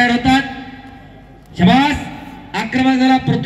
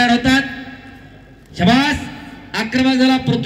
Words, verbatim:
शाबास आक्रमक झाला.